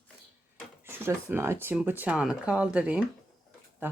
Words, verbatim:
Şurasını açayım, bıçağını kaldırayım.